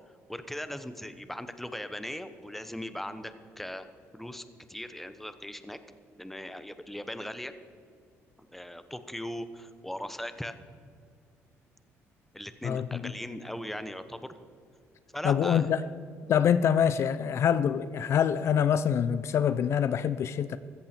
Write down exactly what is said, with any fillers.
وغير كده لازم ت- يبقى عندك لغة يابانية، ولازم يبقى عندك آه، فلوس كتير يعني تقدر تعيش هناك، لأن هي- اليابان غالية. آه، طوكيو وأراساكا الاتنين اه تمام. غاليين قوي يعني يعتبر. طب فلا وانت، آه، طب انت ماشي، هل هل انا مثلا بسبب ان انا بحب الشتاء